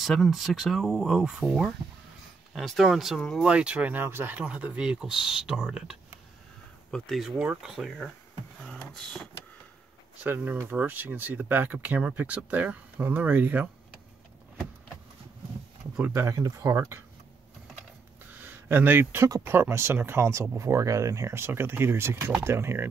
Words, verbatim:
seven six zero zero four. And it's throwing some lights right now because I don't have the vehicle started. But these were clear. Uh, let's set it in reverse. You can see the backup camera picks up there on the radio. We'll put it back into park. And they took apart my center console before I got in here. So I've got the heater, so you can drop down here and